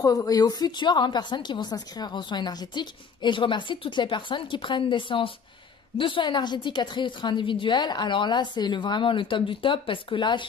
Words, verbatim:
et aux futures hein, personnes qui vont s'inscrire aux soins énergétiques. Et je remercie toutes les personnes qui prennent des séances de soins énergétiques à titre individuel. Alors là, c'est le, vraiment le top du top parce que là,